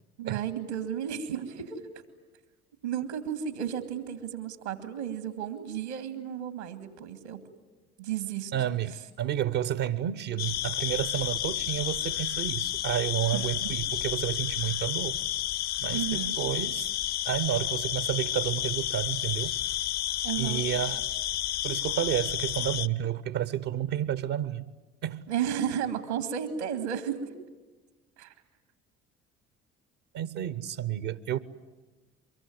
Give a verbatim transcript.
Ai, Deus me livre. Nunca consegui. Eu já tentei fazer umas quatro vezes. Eu vou um dia e não vou mais depois. Eu Ah, desisto. amiga, amiga, porque você tá indo um dia. A primeira semana todinha você pensa isso. Ah, eu não aguento ir, porque você vai sentir muita dor. Mas Uhum. depois, ai, na hora que você começa a ver que tá dando resultado, entendeu? E Aham. a, por isso que eu falei essa questão da mão, entendeu? Porque parece que todo mundo tem inveja da minha. Mas com certeza. Mas é isso, amiga. Eu